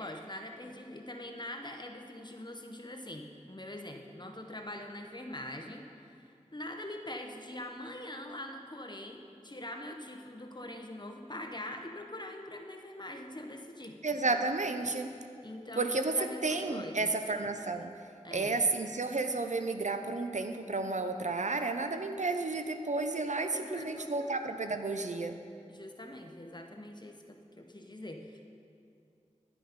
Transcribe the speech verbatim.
Lógico, nada é perdido e também nada é definitivo no sentido assim. O meu exemplo, não estou trabalhando na enfermagem, nada me impede de amanhã lá no Corém tirar meu título do Corém de novo, pagar e procurar um emprego na enfermagem se eu decidir. Exatamente. Então, porque você tem coisa. essa formação. É. é assim, se eu resolver migrar por um tempo para uma outra área, nada me impede de depois ir lá e simplesmente voltar para a pedagogia. Justamente, exatamente isso que eu, que eu quis dizer.